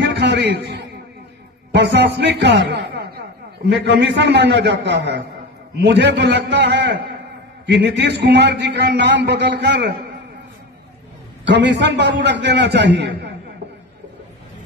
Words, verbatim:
खारिज, प्रशासनिक कार्य में कमीशन मांगा जाता है। मुझे तो लगता है कि नीतीश कुमार जी का नाम बदलकर कमीशन बाबू रख देना चाहिए।